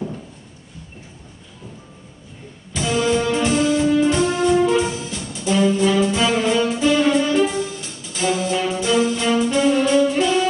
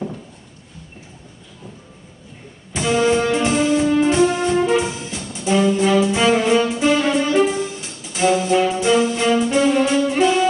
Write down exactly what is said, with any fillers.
(no speech)